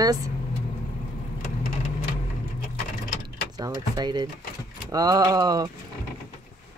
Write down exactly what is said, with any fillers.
So I'm excited. Oh,